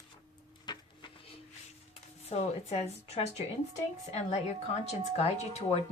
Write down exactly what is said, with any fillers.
So it says, trust your instincts and let your conscience guide you toward